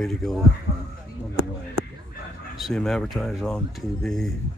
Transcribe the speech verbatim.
Way to go. See them advertised on T V.